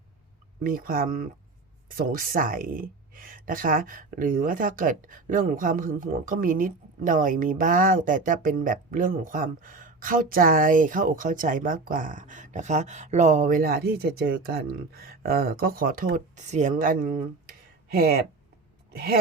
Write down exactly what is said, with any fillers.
มีความสงสัยนะคะหรือว่าถ้าเกิดเรื่องของความหึงหวงก็มีนิดหน่อยมีบ้างแต่จะเป็นแบบเรื่องของความเข้าใจเข้าอกเข้าใจมากกว่านะคะรอเวลาที่จะเจอกันเอ่อก็ขอโทษเสียงอันแหบแห